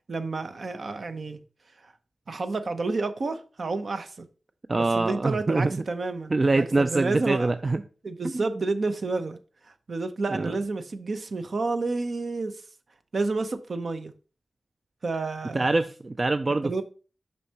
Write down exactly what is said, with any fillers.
لما أ- يعني احضلك عضلاتي اقوى هعوم احسن. بس دي اه. طلعت العكس تماما، لقيت العكس تماما. ده نفسك انا لازم أ- بتغرق. بالظبط لقيت نفسي بغرق. بالظبط، لا انا آه. لازم اسيب جسمي خالص، لازم اثق في الميه. ف انت عارف انت عارف برضو تجربة.